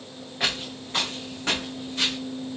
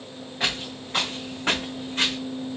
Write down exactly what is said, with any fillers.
(no speech)